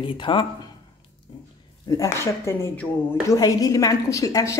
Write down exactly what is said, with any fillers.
ليتها. الاعشاب تاني يجوا يجوا هايلين. اللي ما عندكمش الاعشاب